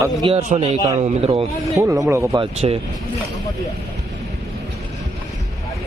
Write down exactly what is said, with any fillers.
અગિયારસો ને એકાણું મિત્રો ફૂલ નબળો કપાસ છે।